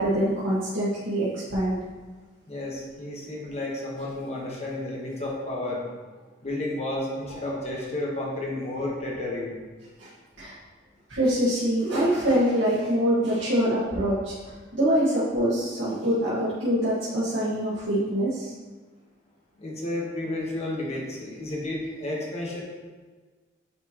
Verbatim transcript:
rather than constantly expand. Yes, he seemed like someone who understands the limits of power, building walls instead of just uh, conquering more territory. Precisely, I felt like more mature approach, though I suppose some could argue that's a sign of weakness. It's a previsual debates, isn't it? Expansion